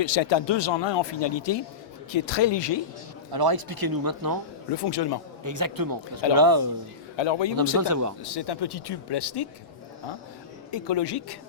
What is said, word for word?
C'est un deux en un en finalité qui est très léger. Alors expliquez-nous maintenant le fonctionnement. Exactement. Parce alors, que là, euh, alors voyez-vous, c'est un, c'est un petit tube plastique hein, écologique